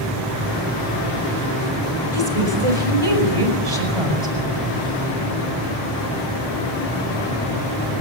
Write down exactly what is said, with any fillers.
Piste Newview Charlotte.